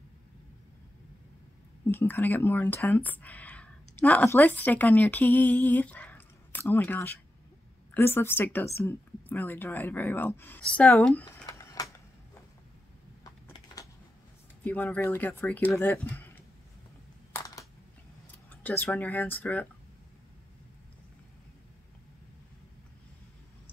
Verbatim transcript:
You can kind of get more intense. Not with lipstick on your teeth. Oh my gosh. This lipstick doesn't really dry very well. So, if you want to really get freaky with it, just run your hands through it.